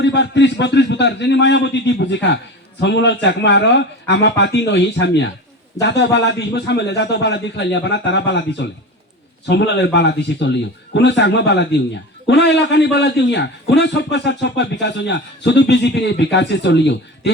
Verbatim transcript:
परिवार ত্রিশ বত্রিশ ভোটার যেনি মায়াবতী দি বুঝিখা সমুলাল চাকমা আর আমা পাতি নহি সামিয়া জাতো বালাদি মো সামেলে জাতো বালাদি খালিয়া বানা তারা বালাদি চলে সমুলালের বালাদি সে চলিও কোন চাকমা বালাদি উনিয়া কোন এলাকানি বালাদি উনিয়া কোন সবকা সাথ সবকা বিকাশ উনিয়া শুধু বিজেপির বিকাশে চলিও।